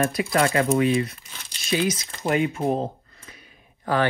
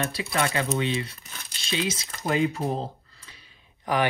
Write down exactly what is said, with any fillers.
TikTok, I believe, Chase Claypool. Uh,